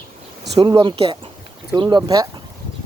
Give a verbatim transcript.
ศูนย์รวมแกะศูนย์รวมแพะ